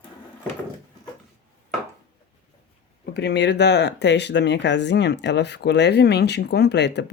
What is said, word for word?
O primeiro da teste da minha casinha, ela ficou levemente incompleta,